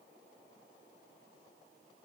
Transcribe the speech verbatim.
(no speech)